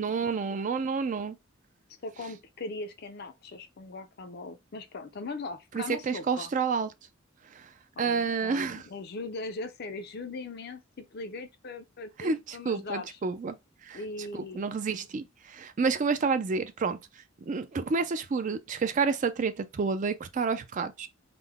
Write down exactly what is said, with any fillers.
Não, não, não, não, não. Só como porcarias que é nachos com guacamole. Mas pronto, então vamos lá. Por isso é que tens colesterol alto. Uh... Ajuda, a sério, ajuda imenso. Tipo, liguei-te para, para, para desculpa, desculpa. E... Desculpa, não resisti. Mas como eu estava a dizer, pronto, tu começas por descascar essa treta toda e cortar aos bocados.